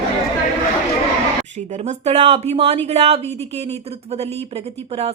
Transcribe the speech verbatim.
ಶ್ರೀ ಧರ್ಮಸ್ಥಳ ಅಭಿಮಾನಿಗಳ ವೇದಿಕೆ ನೇತೃತ್ವದಲ್ಲಿ ಪ್ರಗತಿಪರ